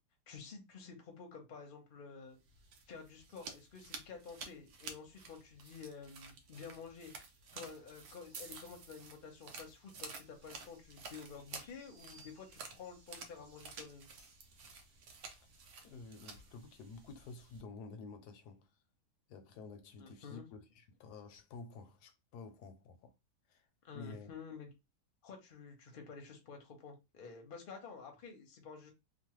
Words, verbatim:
Tu cites tous ces propos comme par exemple euh, faire du sport. Est-ce que c'est le cas t'en fais? Et ensuite quand tu dis euh, bien manger, quand, euh, quand- elle est comment ton alimentation fast-food parce que t'as pas le temps, tu t'es overbooké ou des fois tu prends le temps de faire à manger toi-même? Euh, je t'avoue qu'il y a beaucoup de fast-food dans mon alimentation. Et après, en activité physique Mhm. aussi, je suis pas, je suis pas au point. Je suis pas au point, au point, au point. Mais euh, Mhm. Mais pourquoi tu, tu fais pas les choses pour être au point? Euh, parce que attends, après, c'est pas un jeu.